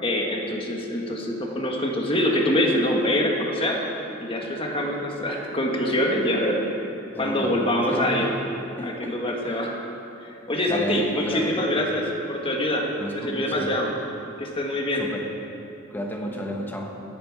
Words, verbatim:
Eh, entonces, entonces no conozco. Entonces, sí, lo que tú me dices, no, voy a ir a conocer y ya después sacamos nuestras conclusiones y a ver cuando volvamos a ir, a qué lugar se va. Oye, Dale, Santi, dale, muchísimas cuídate. gracias por tu ayuda. Nos Te sirvió escribimos y demasiado. Que estés muy bien. súper. Cuídate mucho, Alejo, chao.